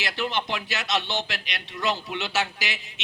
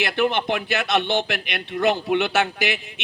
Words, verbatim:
Ito ma-appoint at a lopen and turong pulutang te